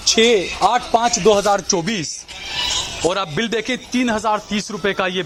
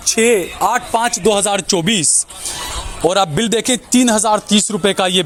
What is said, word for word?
छः आठ पाँच दो हज़ार चौबीस। और आप बिल देखें तीन हज़ार तीस रुपये का ये